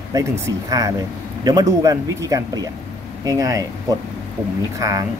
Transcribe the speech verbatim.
ได้ถึงสี่ค่าเลยเดี๋ยวมาดูกันวิธีการเปลี่ยนง่ายๆกดปุ่มนี้ค้าง